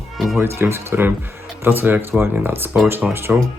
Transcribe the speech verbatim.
Wojtkiem, z którym pracuję aktualnie nad społecznością.